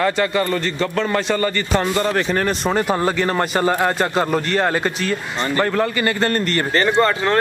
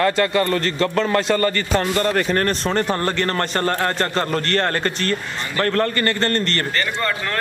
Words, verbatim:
ए check कर लो जी गब्बन माशाल्लाह जी थन जरा वेखने ने सोहने थन लगे ने माशाल्लाह। ए चेक कर लो जी हाल एक ची है भाई फिलहाल किन्ने दिन लेंदी है?